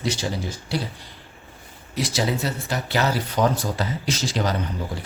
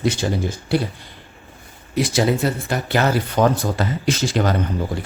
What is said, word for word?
This challenges, ठीक है। इस चैलेंजेस का क्या रिफॉर्म्स होता है, इस चीज़ के बारे में हम लोग को